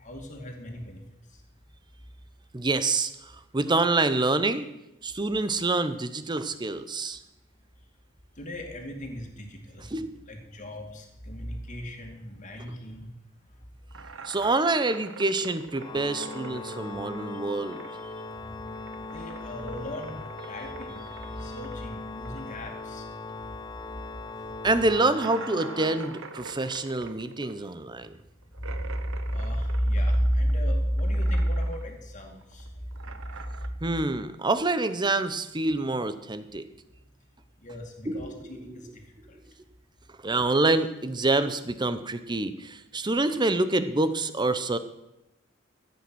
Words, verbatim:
also has many benefits. Yes, with online learning, students learn digital skills. Today, everything is digital, like jobs, communication, banking. So online education prepares students for modern world. They uh, learn typing, searching, using apps. And they learn how to attend professional meetings online. Uh, yeah, and uh, what do you think? What about exams? Hmm, offline exams feel more authentic. Yes, because cheating is difficult. Yeah, online exams become tricky. Students may look at books or search.